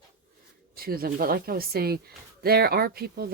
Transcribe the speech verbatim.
to them. But like I was saying, there are people